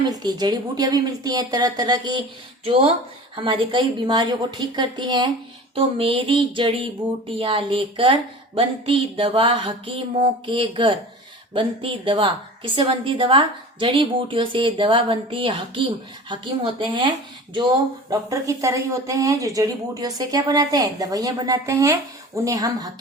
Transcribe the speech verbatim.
मिलती है, जड़ी बूटियां भी मिलती हैं तरह तरह की जो हमारी कई बीमारियों को ठीक करती हैं। तो मेरी जड़ी बूटियां लेकर बनती दवा हकीमों के घर। बनती दवा किससे बनती दवा? जड़ी बूटियों से दवा बनती है। हकीम हकीम होते हैं जो डॉक्टर की तरह ही होते हैं, जो जड़ी बूटियों से क्या बनाते हैं? दवाइयां बनाते हैं, उन्हें हम